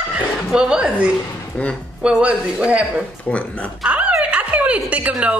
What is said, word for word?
What was it? Mm. What was it? What happened? Point nothing. I don't. I can't really think of no